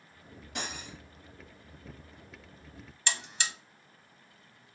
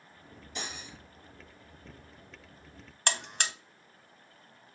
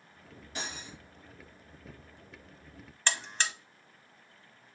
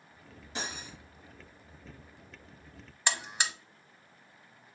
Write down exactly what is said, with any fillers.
(no speech)